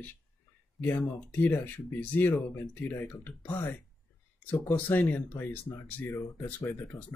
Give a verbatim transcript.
gamma of theta should be zero when theta equal to pi. So cosine n pi is not zero. That's why that was not